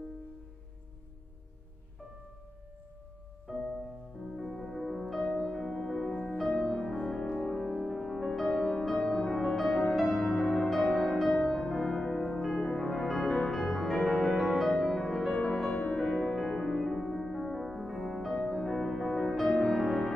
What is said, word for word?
(no speech)